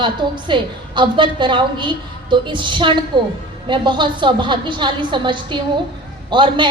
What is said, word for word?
बातों से अवगत कराऊंगी, तो इस क्षण को मैं बहुत सौभाग्यशाली समझती हूँ और मैं